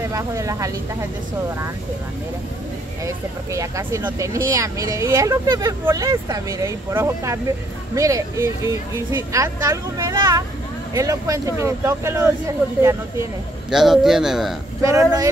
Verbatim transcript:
Debajo de las alitas el desodorante, va, mire. Este, porque ya casi no tenía, mire, y es lo que me molesta, mire, y por ojo cambio, mire, y, y, y si hasta algo me da, él lo cuenta, mire, tóquelo, y ya no tiene. Ya no tiene, ¿verdad? Pero no es